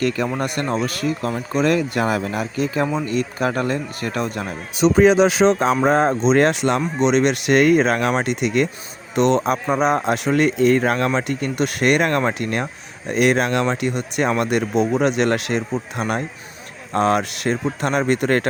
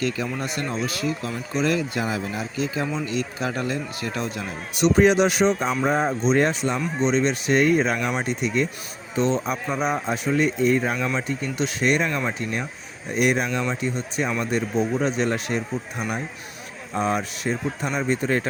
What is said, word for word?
কে কেমন আছেন অবশ্যই কমেন্ট করে জানাবেন, আর কে কেমন ঈদ কাটালেন সেটাও জানাবেন। সুপ্রিয় দর্শক, আমরা ঘুরে আসলাম গরিবের সেই রাঙামাটি থেকে। তো আপনারা আসলে এই রাঙামাটি কিন্তু সেই রাঙামাটি না, এই রাঙামাটি হচ্ছে আমাদের বগুড়া জেলা শেরপুর থানায়, আর শেরপুর থানার ভিতরে এটা